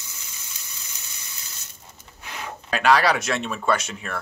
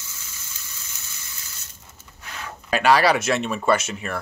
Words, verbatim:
All right, now I got a genuine question here.